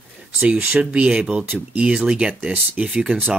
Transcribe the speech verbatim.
So you should be able to easily get this if you can solve